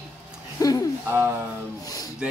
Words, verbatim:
um, they